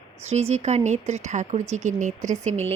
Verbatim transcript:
श्री जी का नेत्र ठाकुर जी के नेत्र से मिले।